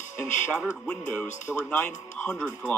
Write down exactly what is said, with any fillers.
and shattered windows that were nine hundred kilometers